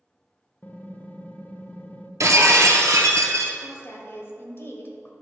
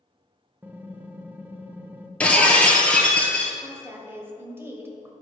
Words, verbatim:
Foxcatcher is indeed